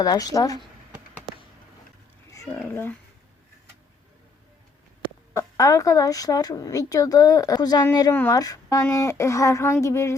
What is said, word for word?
arkadaşlar. Şöyle. Arkadaşlar videoda kuzenlerim var. Yani herhangi bir